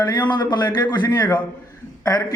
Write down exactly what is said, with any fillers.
ਉਹਨਾਂ ਦੇ ਪੱਲੇ ਅੱਗੇ ਕੁਝ ਨਹੀਂ ਹੈਗਾ।